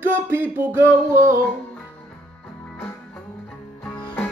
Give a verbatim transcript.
Good people go.